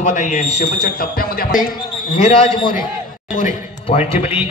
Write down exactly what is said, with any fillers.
शेवटच्या टप्प्यामध्ये आपण विराज मोरे मोरे पॉइंट टेबल